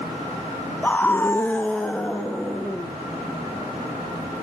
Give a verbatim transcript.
(no speech)